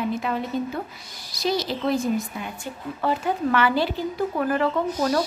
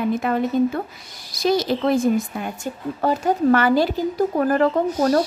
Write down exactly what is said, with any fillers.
জানি তাহলে কিন্তু সেই একই জিনিস দাঁড়াচ্ছে, অর্থাৎ মানের কিন্তু কোনো রকম কোনো